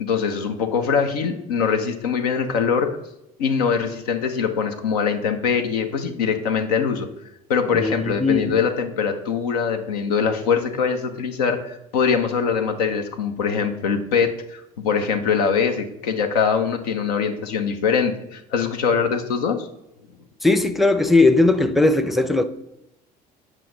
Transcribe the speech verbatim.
Entonces es un poco frágil, no resiste muy bien el calor y no es resistente si lo pones como a la intemperie, pues sí, directamente al uso. Pero por ejemplo, dependiendo de Mm, la temperatura, dependiendo de la fuerza que vayas a utilizar, podríamos hablar de materiales como por ejemplo el P E T o por ejemplo el A B S, que ya cada uno tiene una orientación diferente. ¿Has escuchado hablar de estos dos? sí, sí, claro que sí. Entiendo que el P E D es el que se ha hecho las